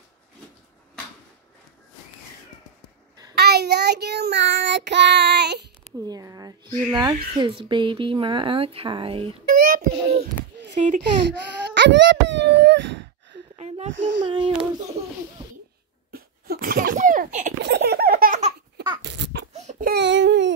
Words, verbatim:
I love you, Malachi. Yeah, he loves his baby Malachi. I love you. Say it again. I love you. I love you, Miles.